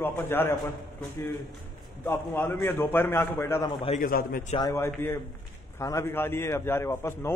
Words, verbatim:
वापस जा रहे हैं अपन, क्योंकि आपको मालूम ही है दोपहर में आके बैठा था मैं भाई के साथ में, चाय वाय पिए, खाना भी खा लिए, अब जा रहे वापस। नौ